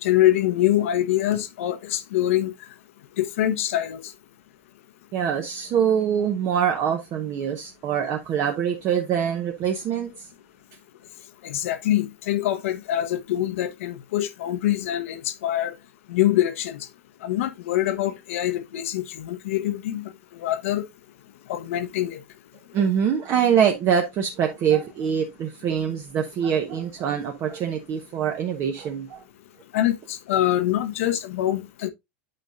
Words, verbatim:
generating new ideas, or exploring different styles? Yeah, so more of a muse or a collaborator than replacements? Exactly. Think of it as a tool that can push boundaries and inspire new directions. I'm not worried about A I replacing human creativity, but rather augmenting it. Mm-hmm. I like that perspective. It reframes the fear into an opportunity for innovation. And it's uh, not just about the